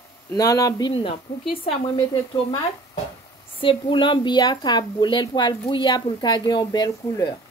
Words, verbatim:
dans l'embim nan. Pour qui ça moi mette tomate? C'est pour l'embia ka boulel pour al bouillir pour ka gen une belle couleur.